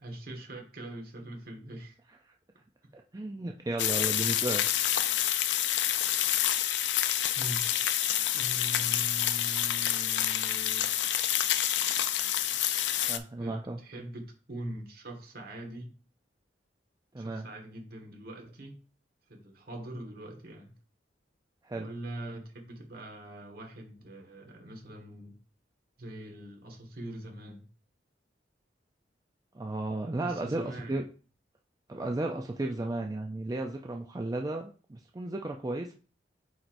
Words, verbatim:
هشتري شوية كلاب يسافروا في البيت. يلا يلا اديني سؤال. ها انا معاك اهو. تحب تكون شخص عادي شخص تمام عادي جدا دلوقتي في الحاضر دلوقتي يعني، حلو. ولا تحب تبقى واحد آه، مثلا زي الأساطير زمان؟ اه لا بس ابقى زي زمان. الاساطير. ابقى زي الاساطير زمان، يعني ليا ذكرى مخلدة بس تكون ذكرى كويسة.